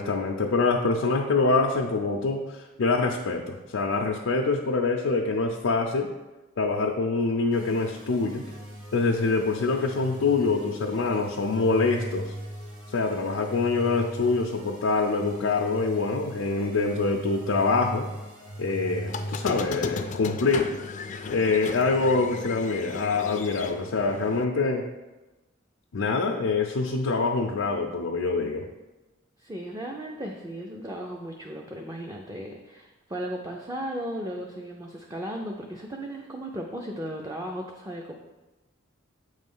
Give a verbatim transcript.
Exactamente, pero las personas que lo hacen como tú, yo las respeto. O sea, las respeto es por el hecho de que no es fácil trabajar con un niño que no es tuyo. Entonces, si de por sí los que son tuyos, tus hermanos, son molestos, o sea, trabajar con un niño que no es tuyo, soportarlo, educarlo y bueno, eh, dentro de tu trabajo, eh, tú sabes, cumplir, eh, es algo que será admirable. O sea, realmente, nada, eh, eso es un trabajo honrado, por lo que yo digo. Sí, realmente sí, es un trabajo muy chulo, pero imagínate, fue algo pasado, luego seguimos escalando, porque eso también es como el propósito del trabajo, tú sabes, como